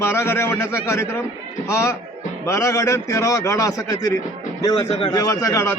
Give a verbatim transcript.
बारा गाड्या आवडण्याचा कार्यक्रम हा बारा गाड्या तेरावा गाडा असा काहीतरी देवाचा गाडा देवाचा गाडा